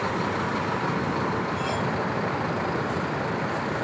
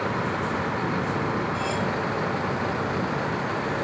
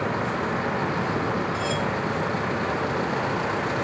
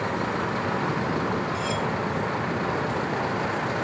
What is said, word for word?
(no speech)